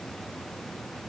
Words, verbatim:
(no speech)